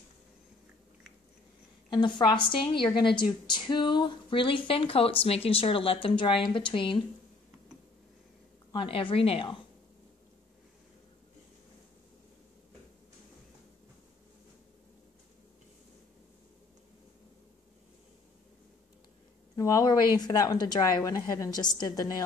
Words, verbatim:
And the frosting, you're going to do two really thin coats, making sure to let them dry in between on every nail. And while we're waiting for that one to dry, I went ahead and just did the nail